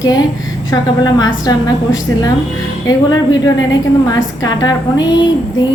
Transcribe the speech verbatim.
কে সকালবেলা মাছ রান্না করছিলাম, এগুলোর ভিডিও নেই কিন্তু মাছ কাটার অনেক দিন